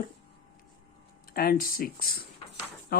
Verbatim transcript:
and six. Now